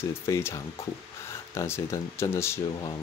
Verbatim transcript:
是非常苦，但是真真的是话，